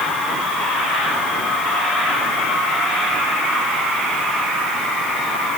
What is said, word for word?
(no speech)